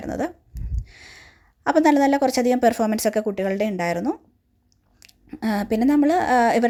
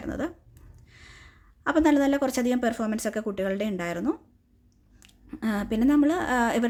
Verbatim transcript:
പറ്റുന്നത്. അപ്പോൾ നല്ല നല്ല കുറച്ചധികം പെർഫോമൻസ് ഒക്കെ കുട്ടികളുടെ ഉണ്ടായിരുന്നു. പിന്നെ നമ്മൾ ഇവരുടെ